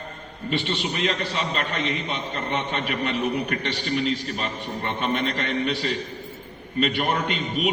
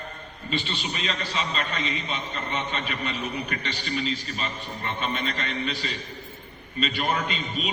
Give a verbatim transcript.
Mister Subbaiah के साथ बैठा यही बात कर रहा था जब मैं लोगों के टेस्टिमनीज की बात सुन रहा था। मैंने कहा इनमें से मेजॉरिटी वो